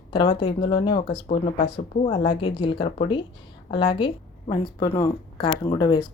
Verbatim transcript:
తర్వాత ఇందులోనే ఒక స్పూను పసుపు, అలాగే జీలకర్ర పొడి, అలాగే వన్ స్పూను కారం కూడా వేసుకుంటాం.